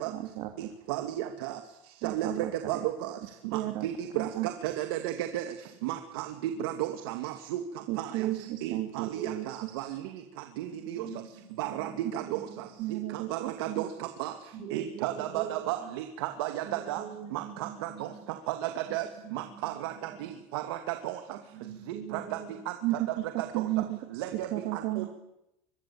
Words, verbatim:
Ipaliata, Salabreke Paloka, Mantini Brascata de Makandi Bradosa, Mazuka Paya, Ipaliata, Valika Dindiosa, Baradika Dosa, Sika Barakados Kapa, Italabadaba, Likabayagada, Makabrados Kapalagada, Makarakadi, Parakatosa, Ziprakati Antada Brakatosa, let there be an